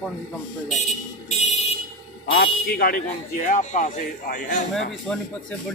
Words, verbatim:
कौन सी कंपनी पे जाए? आपकी गाड़ी कौन सी है? आप कहाँ से आए हैं? मैं भी सोनीपत से।